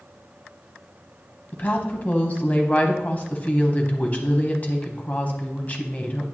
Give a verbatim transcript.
The path proposed lay right across the field into which Lily had taken Crosbie when she made her